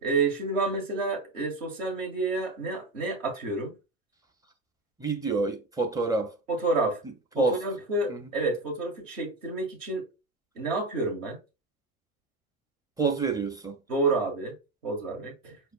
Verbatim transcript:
Eee, şimdi ben mesela, eee, sosyal medyaya ne ne atıyorum? Video, fotoğraf, Fotoğraf. post. Hı Fotoğrafı hı. evet, fotoğrafı çektirmek için ne yapıyorum ben? Poz veriyorsun. Doğru abi, poz vermek.